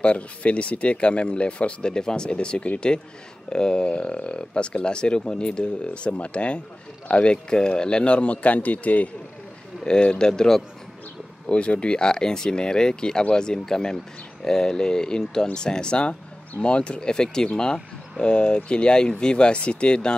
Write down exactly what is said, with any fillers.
Par féliciter quand même les forces de défense et de sécurité euh, parce que la cérémonie de ce matin, avec euh, l'énorme quantité euh, de drogue aujourd'hui à incinérer, qui avoisine quand même euh, les une tonne cinq cents, montre effectivement euh, qu'il y a une vivacité dans